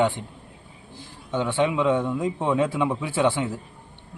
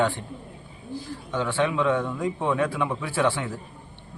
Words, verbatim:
acid அதோட செயல்முறை வந்து இப்போது நேற்று நம்ம பிரித்த ரசம் இது